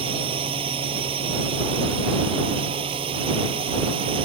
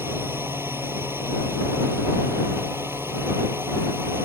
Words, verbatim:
(no speech)